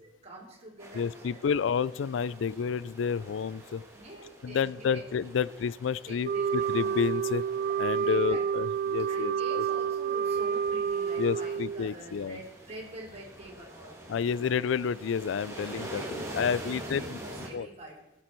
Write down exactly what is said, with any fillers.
Yes, people also nice decorates their homes. That that that Christmas tree with ribbons and uh, uh, yes, yes, uh, Cakes also look so pretty, like yes, white free cakes. color, Yeah. red, red velvet cake and all. Ah, yes, the red velvet. Yes, I am telling that. I have eaten It's more. really good.